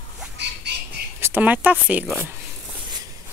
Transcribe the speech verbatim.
Esse tomate tá feio agora.